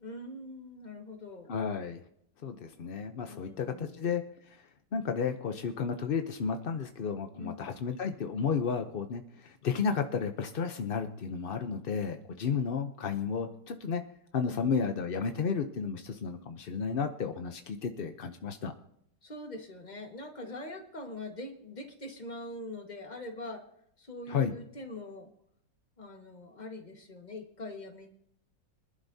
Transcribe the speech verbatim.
うーん、なるほど。はい。そうですね。ま、そういった形で、なんかね、こう習慣が途切れてしまったんですけど、ま、こう、また始めたいっていう思いは、こうね、できなかったらやっぱりストレスになるっていうのもあるので、こうジムの会員をちょっとね、あの、寒い間はやめてみるっていうのも一つなのかもしれないなってお話聞いてて感じました。そうですよね。なんか罪悪感がでできてしまうのであれば、そういはい。う手も、あの、ありですよね、一回やめ